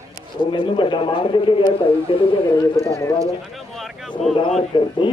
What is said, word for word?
ਉਹ ਮੈਨੂੰ ਵੱਡਾ ਮਾਰ ਦੇ ਕੇ ਗਿਆ ਭਾਈ ਚਲੋ ਜੀ, ਅਗਰ ਇਹ ਧੰਨਵਾਦ ਸਰਦਾਰ